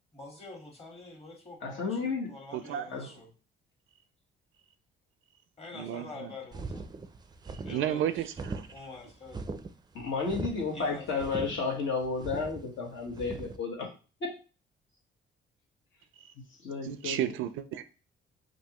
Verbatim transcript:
مازیار هوتن یه اینوایت اصلا بکنم چون نمیدونم حالا من قرمز شد. این نفر اول نه اینوایتش اومد. مانی دیدی اون فکتر برای شاهین آوردن گفتم هم ذهن خودم چرت و پرت